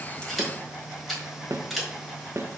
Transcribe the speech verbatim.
(no speech)